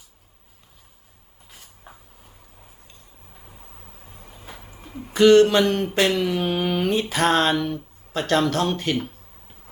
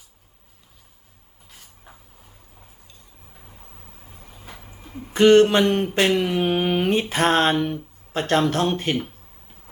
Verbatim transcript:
คือมันเป็นนิทานประจำท้องถิ่น